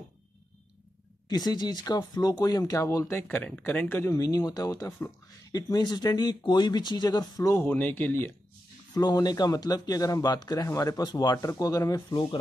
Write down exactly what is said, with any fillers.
किसी चीज का फ्लो को ही हम क्या बोलते हैं, करंट। करंट का जो मीनिंग होता है वो होता है फ्लो। इट मीन्स स्टूडेंट कि कोई भी चीज अगर फ्लो होने के लिए, फ्लो होने का मतलब कि अगर हम बात करें हमारे पास वाटर को अगर हमें फ्लो